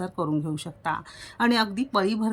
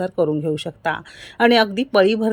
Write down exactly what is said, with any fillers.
करून घेऊ शकता आणि अगदी पळीभर